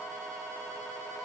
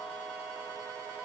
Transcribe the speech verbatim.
(no speech)